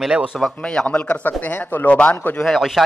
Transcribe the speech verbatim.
मिले उस वक्त में ये अमल कर सकते हैं। तो लोबान को जो है इशा